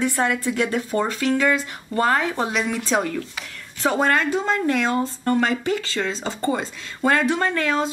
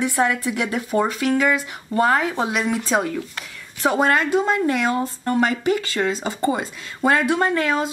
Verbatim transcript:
decided to get the four fingers. Why? Well, let me tell you. So when I do my nails, on my pictures, of course, when I do my nails,